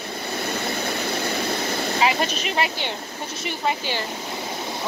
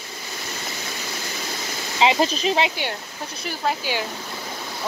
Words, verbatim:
All right, put your shoe right there. Put your shoes right there.